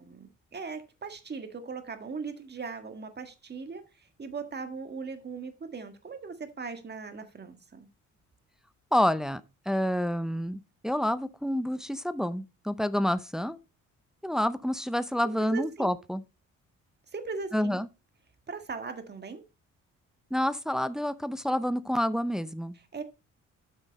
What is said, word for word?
É, que pastilha, que eu colocava um litro de água, uma pastilha e botava o o legume por dentro. Como é que você faz na na França? Olha, hã, eu lavo com buchi sabão. Então eu pego a maçã e lavo como se estivesse Simples lavando um assim, copo. simples assim. Aham. Para salada também? Não, a salada eu acabo só lavando com água mesmo. É